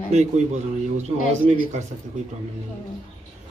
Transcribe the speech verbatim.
नहीं कोई प्रॉब्लम नहीं है, उसमें आवाज में भी कर सकते, कोई प्रॉब्लम नहीं है।